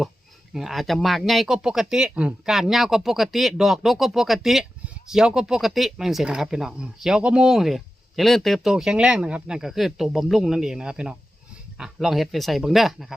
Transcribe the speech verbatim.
อาจจะหมากใหญ่ก็ปกติก้านยาวก็ปกติดอกดกก็ปกติเขียวก็ปกติไม่เสร็จนะครับพี่น้องเขียวก็ม่วงสิจะเริ่มเติบโตแข็งแรงนะครับนั่นก็คือตัวบำรุงนั่นเองนะครับพี่น้องอ่ะลองเห็ดไปใส่เบิ่งเด้อนะครับ